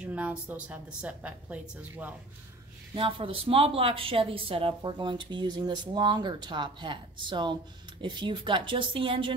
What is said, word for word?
mounts, those have the setback plates as well. Now for the small block Chevy setup, we're going to be using this longer top hat. So if you've got just the engine